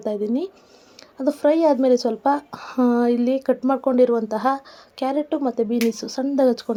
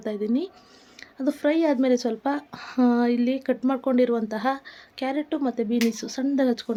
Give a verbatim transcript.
ಇದ್ದೀನಿ. ಅದು ಫ್ರೈ ಆದಮೇಲೆ ಸ್ವಲ್ಪ ಇಲ್ಲಿ ಕಟ್ ಮಾಡ್ಕೊಂಡಿರುವಂತಹ ಕ್ಯಾರೆಟು ಮತ್ತು ಬೀನಿಸು ಸಣ್ಣದಾಗಿ ಹಚ್ಕೊಂಡು